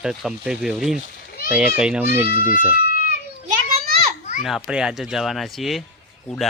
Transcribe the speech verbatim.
Complete વેવડીને તૈયાર કરીને મેળવી દીધું છે ને આપણે આજે જવાના છીએ કુડા.